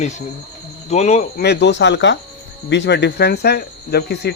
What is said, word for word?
इसमें दोनों में दो साल का बीच में डिफरेंस है, जबकि सी